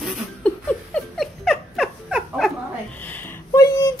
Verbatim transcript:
Oh my. What are you